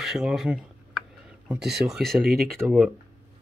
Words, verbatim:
schlafen und die Sache ist erledigt, aber